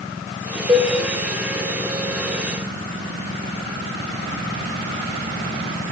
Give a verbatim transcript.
(no speech)